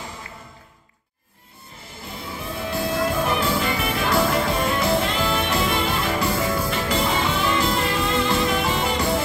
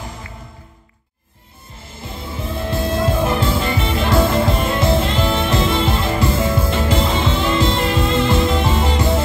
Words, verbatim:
(no speech)